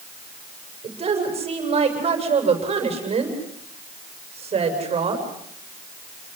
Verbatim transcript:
"It doesn't seem like much of a punishment," said Trot.